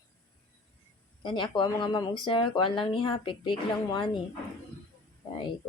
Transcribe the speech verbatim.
Kani ako ang mga ma'am ug sir, kuan lang ni ha, pik-pik lang mo ani. Kay